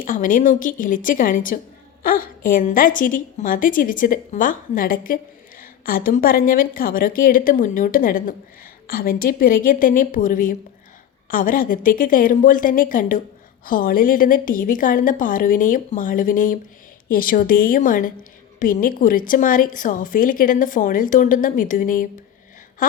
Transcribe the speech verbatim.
അവനെ നോക്കി ഇളിച്ചു കാണിച്ചു. ആ എന്താ ചിരി, മതി ചിരിച്ചത്, വാ നടക്ക്. അതും പറഞ്ഞവൻ കവറൊക്കെ എടുത്ത് മുന്നോട്ട് നടന്നു. അവൻ്റെ പിറകെ തന്നെ പൂർവിയും. അവർ അകത്തേക്ക് കയറുമ്പോൾ തന്നെ കണ്ടു ഹാളിലിരുന്ന് ടി വി കാണുന്ന പാറുവിനെയും മാളുവിനെയും യശോദയെയുമാണ്. പിന്നെ കുറിച്ചു മാറി സോഫയിൽ കിടന്ന് ഫോണിൽ തോണ്ടുന്ന മിഥുവിനെയും. ആ